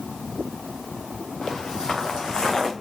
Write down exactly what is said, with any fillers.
(no speech)